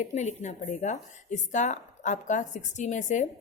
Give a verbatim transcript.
में लिखना पड़ेगा। इसका आपका साठ में से